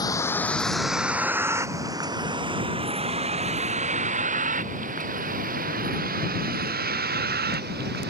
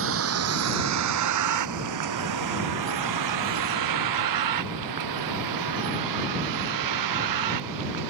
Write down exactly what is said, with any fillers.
(no speech)